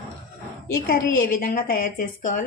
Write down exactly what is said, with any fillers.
ఈ కర్రీ ఏ విధంగా తయారు చేసుకోవాలో